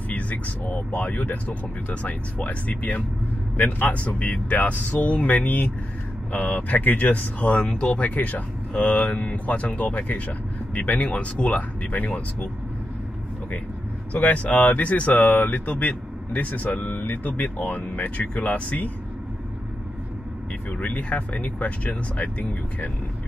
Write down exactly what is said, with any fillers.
physics or bio, there's no computer science. For S C P M, then arts will be, there are so many uh, packages, 很多 package 啊，很夸张多 package 啊 ，depending on school 啦 ，depending on school. Okay, so guys, uh, this is a little bit, this is a little bit on Matricula C. If you really have any questions, I think you can